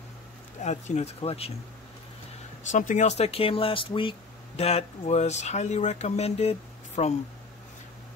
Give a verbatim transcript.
add, you know, to the collection. Something else that came last week that was highly recommended from